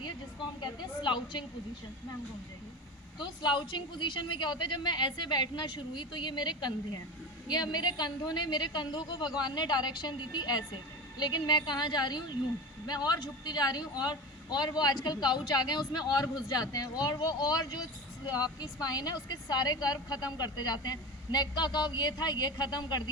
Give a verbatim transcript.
जिसको हम कहते हैं स्लाउचिंग पोजीशन में हम घूम जाएंगे। तो स्लाउचिंग पोजीशन में क्या होता है, जब मैं ऐसे बैठना शुरू हुई तो ये मेरे कंधे हैं, ये अब मेरे कंधों ने मेरे कंधों को भगवान ने डायरेक्शन दी थी ऐसे, लेकिन मैं कहाँ जा रही हूँ, यूँ मैं और झुकती जा रही हूँ और और वो आजकल काउच आ गए हैं उसमें और घुस जाते हैं और वो और जो आपकी स्पाइन है उसके सारे कर्व ख़त्म करते जाते हैं। नेक का कर्व ये था, ये ख़त्म कर दिया।